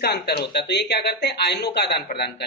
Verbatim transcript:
का अंतर होता है। तो ये क्या करते हैं, आयनों का आदान प्रदान करते हैं।